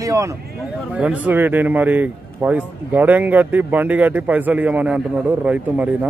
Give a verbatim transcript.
Friends వీటిని మరి గడెం కట్టి బండి కట్టి పైసలు ఇవ్వమని అంటున్నాడు రైతు. మరి